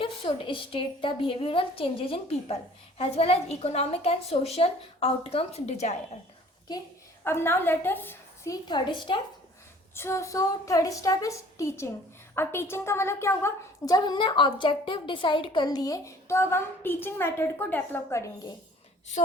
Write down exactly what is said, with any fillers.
should state the behavioral changes in people as well as economic and social outcomes desired. Okay. अब now let us see third step. So so third step is teaching. अब teaching का मतलब क्या होगा, जब हमने objective decide कर लिए तो अब हम टीचिंग मेथड को डेवलप करेंगे.